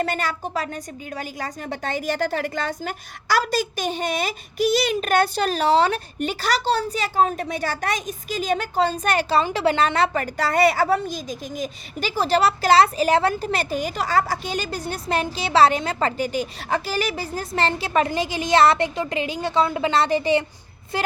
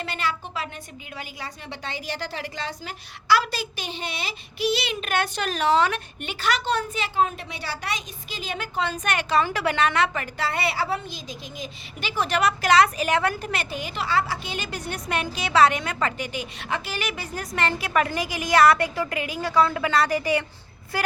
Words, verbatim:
मैंने आपको partnership deed वाली क्लास में बता ही दिया था, थर्ड क्लास में। अब देखते हैं कि ये इंटरेस्ट और लोन लिखा कौन से अकाउंट में जाता है, इसके लिए हमें कौन सा अकाउंट बनाना पड़ता है। अब हम ये देखेंगे। देखो, जब आप क्लास इलेवेंथ में थे तो आप अकेले बिजनेसमैन के बारे में पढ़ते थे। अकेले बिजनेसमैन के पढ़ने के लिए आप एक तो ट्रेडिंग अकाउंट बनाते थे, फिर